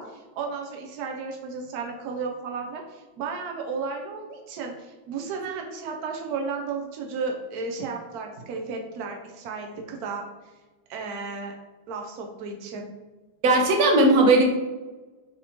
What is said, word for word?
Ondan sonra İsrail yarışmacı ısrarla kalıyor falan filan. Bayağı bir olaylı olduğu için bu sene hani şey hatta şu Hollandalı çocuğu e, şey yaptılar, diskalifiye ettiler İsrailli kıza e, laf soktuğu için. Gerçekten benim haberim